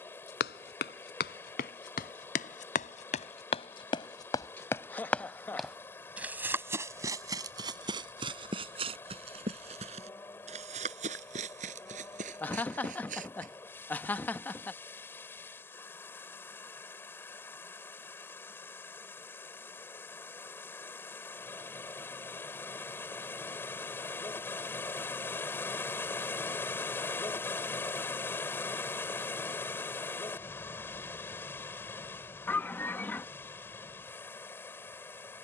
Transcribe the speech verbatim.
(no speech)